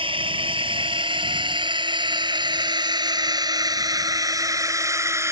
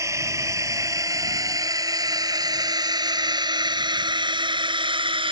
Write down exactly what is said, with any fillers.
(no speech)